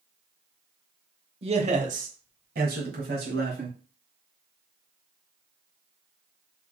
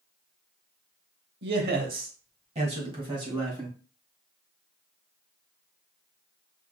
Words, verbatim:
Yes, answered the professor, laughing.